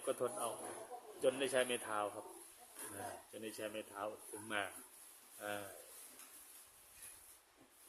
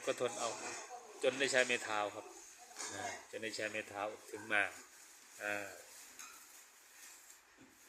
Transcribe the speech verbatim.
ก็ทนเอาจนได้ใช้ไม้เท้าครับจนได้ใช้ไม้เท้าถึงมา